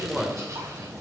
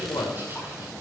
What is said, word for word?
What?